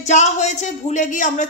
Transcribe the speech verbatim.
যা হয়েছে ভুলে গিয়ে আমরা